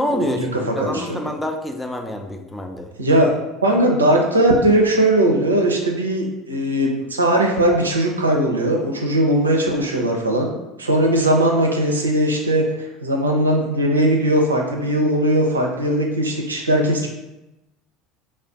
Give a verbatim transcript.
Ne oluyor şimdi burada? Anlatırsan ben Dark izlemem yani büyük ihtimalle. Ya kanka Dark'ta direkt şöyle oluyor. İşte bir e, tarih var, bir çocuk kayboluyor. O çocuğu bulmaya çalışıyorlar falan. Sonra bir zaman makinesiyle işte zamanla geriye gidiyor. Farklı bir yıl oluyor. Farklı yıldaki işte kişiler kesip